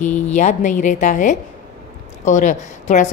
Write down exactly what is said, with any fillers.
याद नहीं रहता है और थोड़ा सा